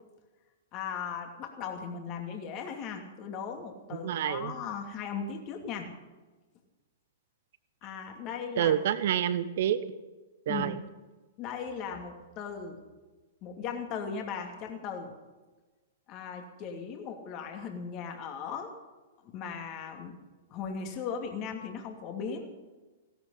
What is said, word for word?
À, bắt đầu thì mình làm dễ dễ thôi ha. Tôi đố một từ có hai âm tiết trước nha. À, đây từ là... có hai âm tiết. Rồi. Ừ. Đây là một từ, một danh từ nha bà, danh từ. À, chỉ một loại hình nhà ở mà hồi ngày xưa ở Việt Nam thì nó không phổ biến.